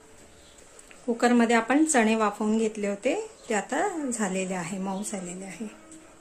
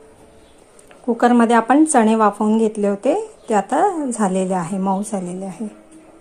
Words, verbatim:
कुकरमध्ये आपण चणे वाफवून घेतले होते, ते आता झालेले आहे, मऊ झालेले आहे.